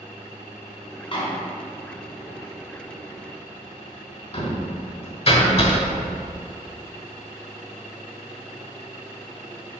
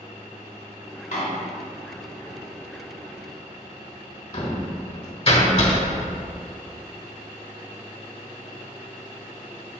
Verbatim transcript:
(no speech)